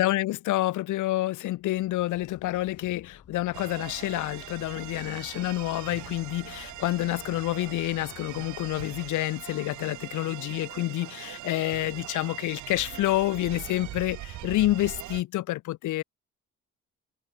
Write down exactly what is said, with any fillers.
Sto proprio sentendo dalle tue parole che da una cosa nasce l'altra, da un'idea ne nasce una nuova e quindi quando nascono nuove idee, nascono comunque nuove esigenze legate alla tecnologia e quindi, ehm, diciamo che il cash flow viene sempre reinvestito per poter